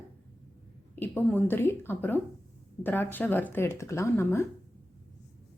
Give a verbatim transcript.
இப்போ முந்திரி அப்புறம் திராட்சை வறுத்து எடுத்துக்கலாம் நம்ம.